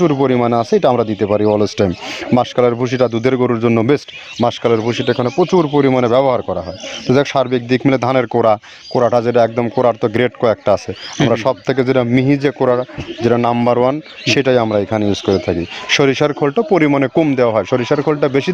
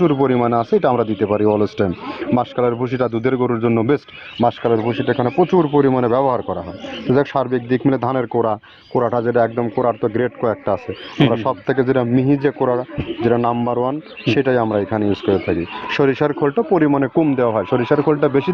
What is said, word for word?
প্রচুর পরিমাণে আছে, এটা আমরা দিতে পারি অলওয়েজ টাইম। মাসকালের ভুসিটা দুধের গরুর জন্য বেস্ট। মাসকালের ভুসিটা এখানে প্রচুর পরিমাণে ব্যবহার করা হয়। তো দেখ সার্বিক দিক মিলে ধানের কোড়া, কোড়াটা যেটা একদম কোড়ার তো গ্রেড কয়েকটা আছে, আমরা সব থেকে যেটা মিহি যে কোড়া যেটা নাম্বার ওয়ান সেটাই আমরা এখানে ইউজ করে থাকি। সরিষার খোলটা পরিমাণে কম দেওয়া হয়, সরিষার খোলটা বেশি